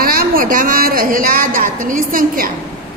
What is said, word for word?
તમારા મોઢામાં રહેલા દાંતની સંખ્યા